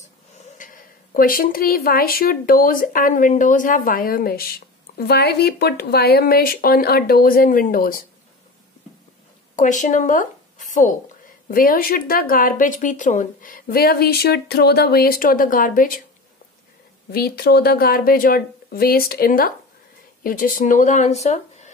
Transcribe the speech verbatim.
Question three. Why should doors and windows have wire mesh? Why we put wire mesh on our doors and windows? Question number four. Where should the garbage be thrown? Where we should throw the waste or the garbage? We throw the garbage or waste in the... You just know the answer.